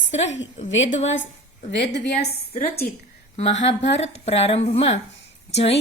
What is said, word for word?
વેદવ્યાસ વેદવ્યાસ રચિત મહાભારત પ્રારંભમાં જય